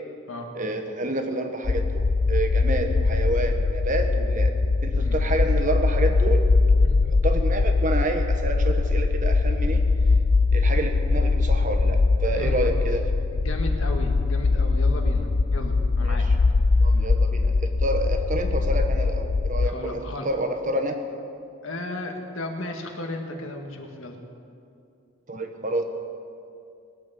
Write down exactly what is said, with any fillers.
اه آه، خلينا في الاربع حاجات دول. آه، جماد وحيوان ونبات وبلاد. انت تختار حاجه من الاربع حاجات دول، حطها في دماغك، وانا عايز اسالك شويه اسئله كده اخمن ايه الحاجه اللي في دماغك دي صح ولا لا. فايه رايك كده؟ جامد قوي جامد قوي، يلا بينا يلا انا معاك. طب يلا بينا. اختار اختار انت واسالك انا الاول. ايه رايك؟ ولا خلاص تختار خلاص. ولا اختار انا؟ آه طب ماشي، اختار انت كده ونشوف، يلا. طيب خلاص.